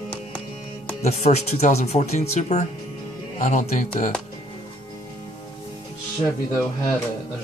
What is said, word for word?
the first two thousand fourteen Super. I don't think the Chevy though had a, a